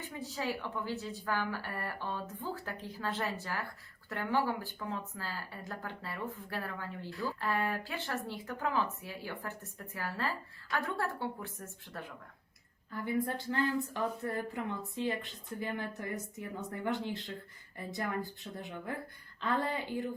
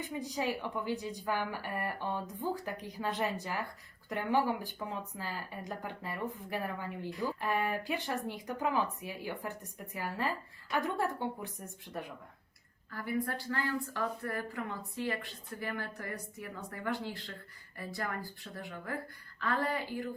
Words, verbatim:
Chcieliśmy dzisiaj opowiedzieć Wam o dwóch takich narzędziach, które mogą być pomocne dla partnerów w generowaniu leadów. Pierwsza z nich to promocje i oferty specjalne, a druga to konkursy sprzedażowe. A więc zaczynając od promocji, jak wszyscy wiemy, to jest jedno z najważniejszych działań sprzedażowych, ale i również